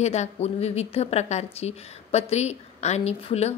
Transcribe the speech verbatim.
हे दाखवून विविध प्रकारची पत्री आणि फुलं